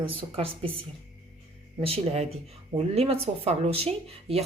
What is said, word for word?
السكر سبيسيال ماشي العادي، واللي ما توفرلوش